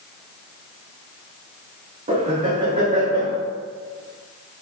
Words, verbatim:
(no speech)